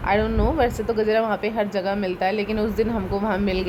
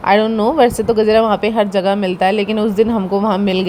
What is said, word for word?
I don't know, वैसे तो गजरा वहाँ पे हर जगह मिलता है, लेकिन उस दिन हमको वहाँ मिल